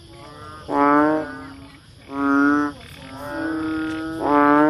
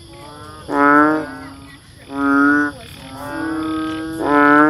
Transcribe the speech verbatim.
(no speech)